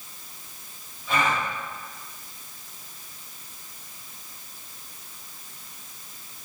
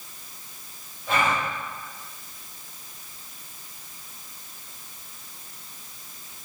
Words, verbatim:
(no speech)